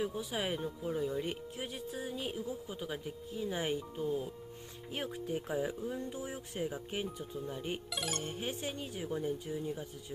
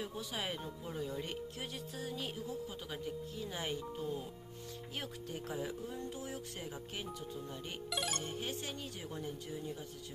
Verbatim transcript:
ごさいの頃より休日に動くことができないと意欲低下や運動抑制が顕著となり、えー、へいせいにじゅうごねんじゅうにがつじゅ